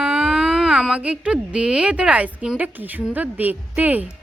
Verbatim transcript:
আমাকে একটু দে, তোর আইসক্রিমটা কি সুন্দর দেখতে।